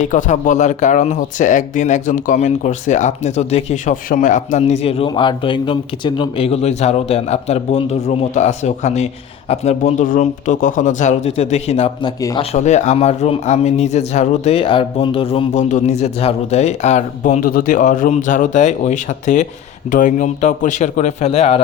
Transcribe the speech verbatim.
এই কথা বলার কারণ হচ্ছে একদিন একজন কমেন্ট করছে, আপনি তো দেখি সবসময় আপনার নিজের রুম আর ড্রয়িং রুম কিচেন রুম এগুলোই ঝাড়ু দেন, আপনার বন্ধুর রুমও তো আছে ওখানে, আপনার বন্ধুর রুম তো কখনো ঝাড়ু দিতে দেখি না আপনাকে। আসলে আমার রুম আমি নিজে ঝাড়ু দেই আর বন্ধুর রুম বন্ধু নিজে ঝাড়ু দেয়, আর বন্ধু যদি ওর রুম ঝাড়ু দেয় ওই সাথে ড্রয়িং রুমটাও পরিষ্কার করে ফেলে আর